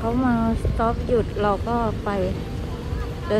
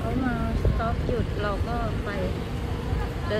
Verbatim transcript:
เขามาสต็อปหยุดเราก็ไปเดิ